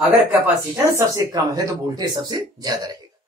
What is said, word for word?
अगर कैपेसिटेंस सबसे कम है तो वोल्टेज सबसे ज्यादा रहेगा।